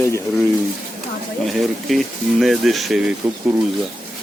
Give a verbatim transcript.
п'ять гривень. Огірки не дешеві, кукурудза